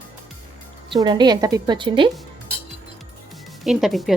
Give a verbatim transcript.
చూడండి ఎంత పిప్పి వచ్చింది, ఇంత పిప్పి